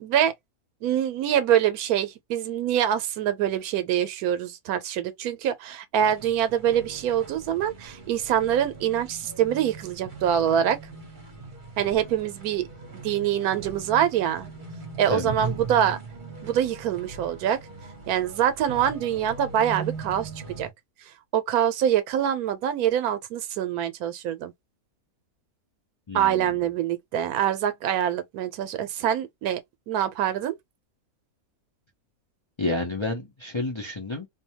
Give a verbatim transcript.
Ve n- niye böyle bir şey? Biz niye aslında böyle bir şeyde yaşıyoruz tartışırdık. Çünkü eğer dünyada böyle bir şey olduğu zaman insanların inanç sistemi de yıkılacak doğal olarak. Hani hepimiz bir dini inancımız var ya. E, o Evet. zaman bu da bu da yıkılmış olacak. Yani zaten o an dünyada bayağı bir kaos çıkacak. O kaosa yakalanmadan yerin altına sığınmaya çalışırdım. Hmm. Ailemle birlikte erzak ayarlatmaya çalışırdım. Sen ne ne yapardın? Yani ben şöyle düşündüm.